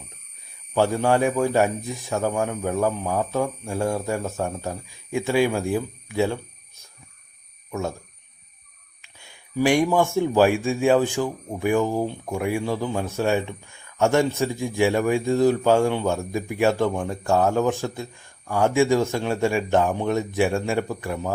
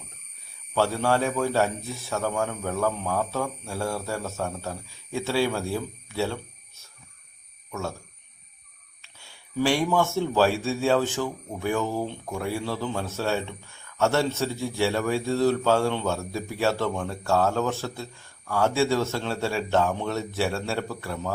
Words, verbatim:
പതിനാല് പോയിൻറ്റ് അഞ്ച് ശതമാനം വെള്ളം മാത്രം നിലനിർത്തേണ്ട സ്ഥാനത്താണ് ഇത്രയും അധികം ജലം ഉള്ളത്. മെയ് മാസത്തിൽ വൈദ്യുതി ആവശ്യവും ഉപയോഗവും കുറയുന്നതും മനസ്സിലായിട്ടും അതനുസരിച്ച് ജലവൈദ്യുതി ഉൽപ്പാദനം വർദ്ധിപ്പിക്കാത്തതുമാണ് കാലവർഷത്തിൽ ആദ്യ ദിവസങ്ങളിൽ തന്നെ ഡാമുകളിൽ ജലനിരപ്പ് ക്രമ